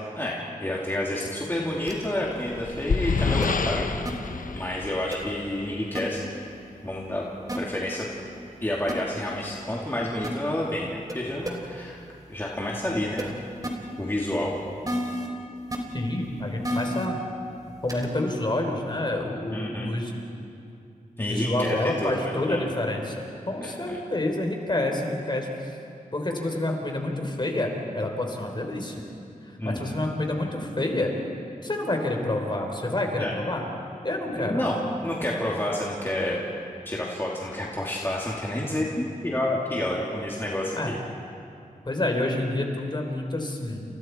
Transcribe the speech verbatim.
É, e tem as vezes super bonita, a comida feia e também o caro. Mas eu acho que enriquece. Vamos dar preferência e avaliar se realmente quanto mais bonito ela vem, né? Porque já, já começa ali, né? O visual. Sim, a gente começa comendo pelos olhos, né? O, uhum. O visual faz toda a diferença. Com certeza, enriquece, enriquece. Porque se você vê uma comida muito feia, ela pode ser uma delícia. Mas se você vê uma comida muito feia, você não vai querer provar. Você vai querer é. provar? Eu não quero. Não, não quer provar, você não quer tirar foto, você não quer postar, você não quer nem dizer que ó, aqui, ó, eu comi esse negócio aqui. Ah, pois é, e hoje em dia tudo é muito assim.